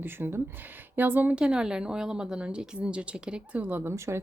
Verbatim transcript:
düşündüm. Yazmamın kenarlarını oyalamadan önce iki zincir çekerek tığladım. Şöyle